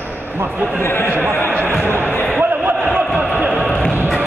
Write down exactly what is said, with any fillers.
Uma foto do Fiji, uma foto do